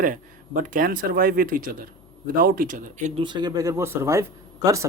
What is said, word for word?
है but can survive with each other, without each other, एक दूसरे के बगैर वो सर्वाइव कर सकते